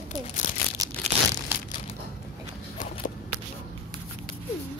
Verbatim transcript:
(no speech)